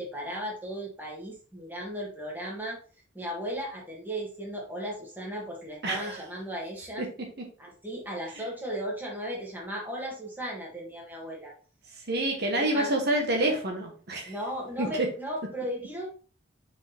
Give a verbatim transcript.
Se paraba todo el país mirando el programa. Mi abuela atendía diciendo hola Susana por si la estaban llamando a ella. Así a las ocho, de ocho a nueve te llamaba hola Susana, atendía mi abuela. Sí, que nadie más a usar el teléfono. No, no, me, no prohibido